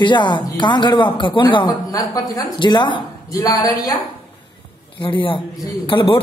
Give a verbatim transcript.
जीजा कहाँ घर हुआ आपका, कौन गाँव? जिला जिला अररिया। अररिया। कल वोट